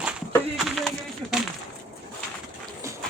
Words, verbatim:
İçeriye girmeye gerek yok. Hani.